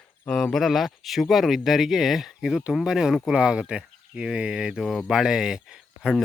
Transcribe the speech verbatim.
ಬರಲ್ಲ. ಶುಗರ್ ಇದ್ದವರಿಗೆ ಇದು ತುಂಬಾ ಅನುಕೂಲ ಆಗುತ್ತೆ ಈ ಇದು ಬಾಳೆ ಹಣ್ಣು.